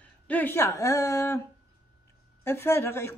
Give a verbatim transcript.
Dus ja, uh, en verder, ik